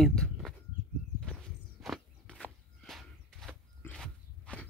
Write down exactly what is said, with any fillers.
Muito.